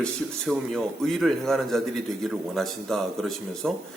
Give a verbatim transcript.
세우며 의를 행하는 자들이 되기를 원하신다 그러시면서